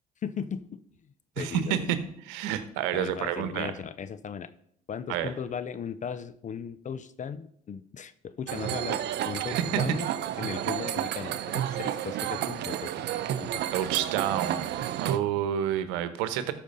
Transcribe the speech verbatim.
Pues sí, pues sí. A ver, yo se Bueno, para seguir bien, pregunta. esa está buena. A ¿Cuántos puntos ver. vale un, touch- un touchdown? Pucha, no sé hablar. Un touchdown en el fútbol americano. Seis, dos, siete puntos. Touchdown. Uy, me voy por siete